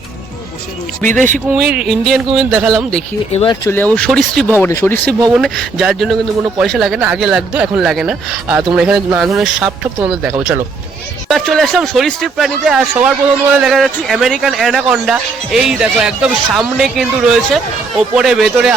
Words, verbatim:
বিদেশি কুমির, ইন্ডিয়ান কুমির দেখালাম, দেখি এবার চলে যাবো সরীসৃপ ভবনে। সরীসৃপ ভবনে যার জন্য কিন্তু কোনো পয়সা লাগে না, আগে লাগতো এখন লাগে না। আর তোমরা এখানে নানা ধরনের সাপ ঠাপ তোমাদের দেখাবো, চলো। এবার চলে আসলাম সরীসৃপ প্রাণীতে। আর সবার প্রথম তোমাদের দেখা যাচ্ছে আমেরিকান অ্যানাকন্ডা। এই দেখো একদম সামনে কিন্তু রয়েছে, ওপরে ভেতরে